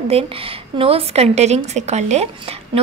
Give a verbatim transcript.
Then nose contouring se kale.